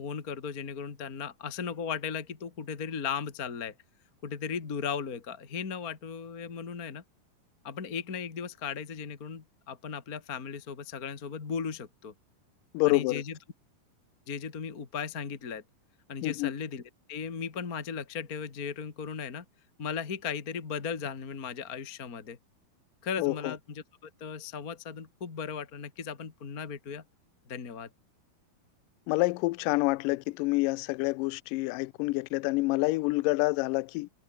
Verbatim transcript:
Phone करतो जेणेकरून त्यांना असं नको वाटायला, की तो कुठेतरी लांब चाललाय, कुठेतरी दुरावलोय का? हे न वाटू म्हणून आहे ना, आपण एक ना एक दिवस काढायचं जेणेकरून आपण आपल्या फॅमिलीसोबत सगळ्यांसोबत बोलू शकतो. आणि जे, जे बरोबरच. तु जे, जे तुम्ही उपाय सांगितलेत आणि हं, जे हं. सल्ले दिलेत, ते मी पण माझ्या लक्षात ठेवेल जेणेकरून आहे ना, मलाही काहीतरी बदल जाणवेल माझ्या आयुष्यामध्ये. खरंच हो, मला हो. तुमच्यासोबत अ, संवाद साधून खूप बरं वाटलं. नक्कीच आपण पुन्हा भेटूया. धन्यवाद. मलाही खूप छान वाटलं, की तुम्ही या सगळ्या गोष्टी ऐकून घेतल्यात आणि मलाही उलगडा झाला, की